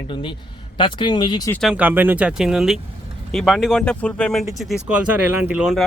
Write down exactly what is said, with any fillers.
ఉంది. Touch screen music system company నుంచి వచ్చింది ఉంది. ఈ బండి కొంటే ఫుల్ పేమెంట్ ఇచ్చి తీసుకోవాలి సార్, ఎలాంటి లోన్ రా